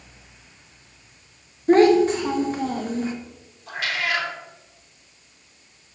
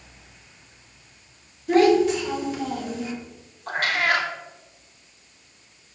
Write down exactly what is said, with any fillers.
Pretending.